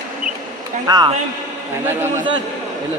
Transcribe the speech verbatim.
ಹಾಂ